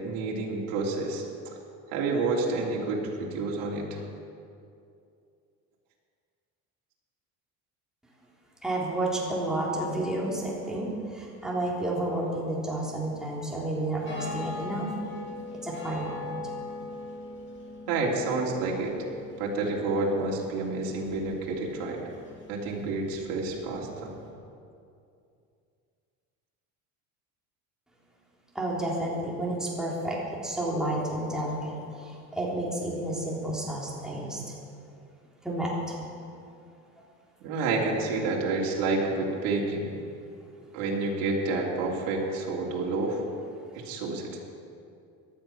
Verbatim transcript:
kneading process. Have you watched any good videos on it? I've watched a lot of videos, I think. I might be overworking the dog sometimes or maybe not resting it enough. It's a fine art. Ah, it sounds like it, but the reward must be amazing when you get it right. Nothing beats fresh pasta. Oh, definitely. When it's perfect, it's so light and delicate. It makes even a simple sauce taste. Correct. Ah, I can see that uh, it's like with baking. When you get that perfect sourdough loaf, it suits it.